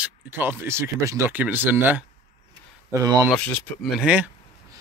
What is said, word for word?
You can't fit your supervision documents in there. Never mind, I'll have to just put them in here.